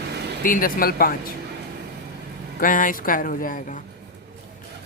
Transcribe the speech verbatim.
तीन दशमलव पाँच का यहाँ स्क्वायर हो जाएगा।